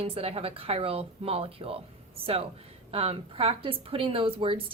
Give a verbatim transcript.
means that I have a chiral molecule. So um, practice putting those words